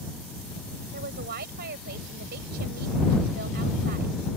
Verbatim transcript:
There was a wide fireplace in the big chimney built outside.